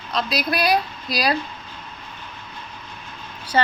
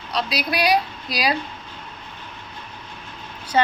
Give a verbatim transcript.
आप देख रहे हैं हेयर